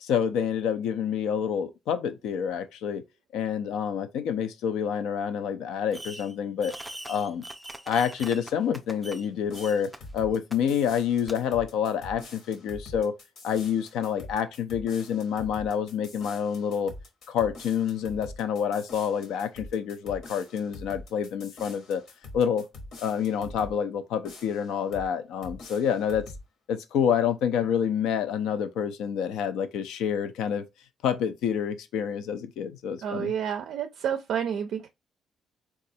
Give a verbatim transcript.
So they ended up giving me a little puppet theater actually, and, um, I think it may still be lying around in, like, the attic or something, but, um, I actually did a similar thing that you did where, uh, with me, I used I had, like, a lotta action figures, so I used kinda like action figures, and in my mind, I was making my own little cartoons, and that's kinda what I saw, like, the action figures were like cartoons, and I'd play them in front of the little, uh, you know, on top of, like, the puppet theater and all that, um, so yeah, no, that's that's cool. I don't think I've really met another person that had, like, a shared kind of puppet theater experience as a kid, so it's Oh, funny. yeah, it's so funny bec